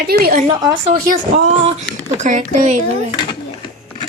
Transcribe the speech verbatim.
I think we unlock also here's all the character. Yeah,